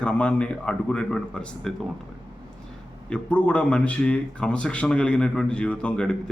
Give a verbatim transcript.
క్రమాన్ని అడ్డుకునేటువంటి పరిస్థితి అయితే ఉంటుంది. ఎప్పుడు కూడా మనిషి క్రమశిక్షణ కలిగినటువంటి జీవితం గడిపితే